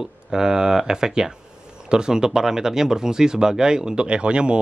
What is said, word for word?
uh, efeknya. Terus untuk parameternya berfungsi sebagai untuk echo-nya mau